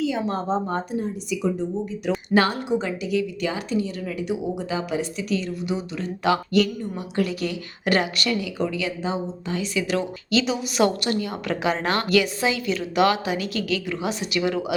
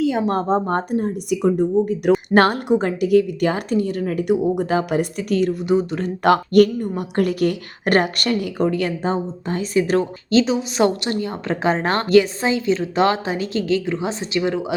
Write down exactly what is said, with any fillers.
ತಂಗಿಯ ಮಾವ ಮಾತನಾಡಿಸಿಕೊಂಡು ಹೋಗಿದ್ರು. ನಾಲ್ಕು ಗಂಟೆಗೆ ವಿದ್ಯಾರ್ಥಿನಿಯರು ನಡೆದು ಹೋಗದ ಪರಿಸ್ಥಿತಿ ಇರುವುದು ದುರಂತ. ಹೆಣ್ಣು ಮಕ್ಕಳಿಗೆ ರಕ್ಷಣೆ ಕೊಡಿ ಅಂತ ಒತ್ತಾಯಿಸಿದ್ರು. ಇದು ಸೌಜನ್ಯ ಪ್ರಕರಣ. ಎಸ್ಐ ವಿರುದ್ಧ ತನಿಖೆಗೆ ಗೃಹ ಸಚಿವರು